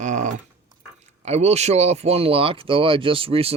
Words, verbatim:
Uh, I will show off one lock, though. I just recently